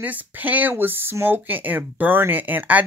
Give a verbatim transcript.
This pan was smoking and burning, and I